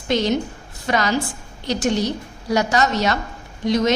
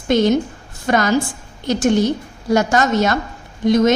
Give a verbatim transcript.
Spain, France, Italy, Latvia, Lithuania.